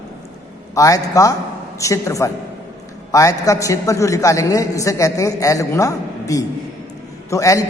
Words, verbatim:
आयत का क्षेत्रफल, आयत का क्षेत्रफल जो निकालेंगे इसे कहते हैं एल गुना बी। तो एल